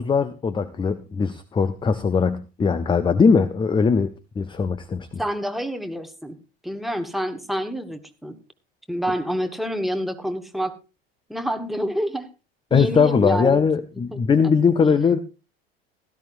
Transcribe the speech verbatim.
Omuzlar odaklı bir spor, kas olarak yani galiba, değil mi? Ö- Öyle mi diye sormak istemiştim. Sen daha iyi bilirsin. Bilmiyorum, sen sen yüzücüsün. Şimdi ben amatörüm, yanında konuşmak ne haddime. Yeniyim Estağfurullah. yani. Yani benim bildiğim kadarıyla